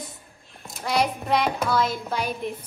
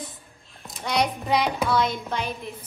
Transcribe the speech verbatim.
rice bran oil. Buy this.